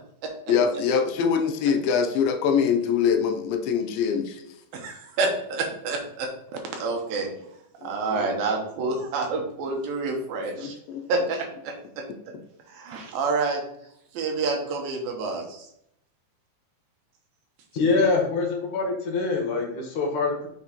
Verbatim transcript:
Yeah, yeah. She wouldn't see it because she would have come in too late. My, my thing changed. Okay. All right. I'll pull. I'll pull to refresh. All right. Fabian, come in, the boss. Yeah. Where's everybody today? Like, it's so hard to